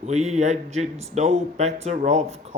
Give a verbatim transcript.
We engines know better, of course.